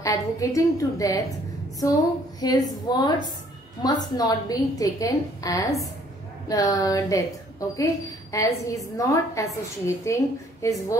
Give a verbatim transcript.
advocating to death, so his words must not be taken as uh, death, okay, as he is not associating his words